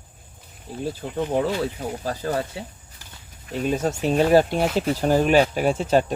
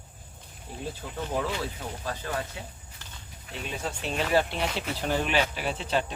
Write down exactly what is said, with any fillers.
এগুলো ছোট বড় ওই পাশেও আছে। এগুলো সব সিঙ্গেল গ্রাফটিং আছে, পিছনেরগুলো একটা গাছে চারটে